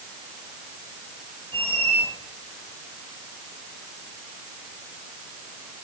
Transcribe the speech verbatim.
(no speech)